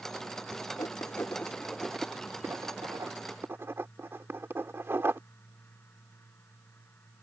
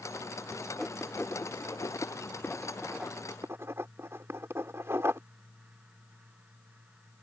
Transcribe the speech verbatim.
(no speech)